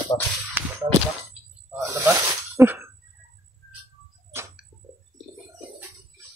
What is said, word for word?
Lepas. Lepas.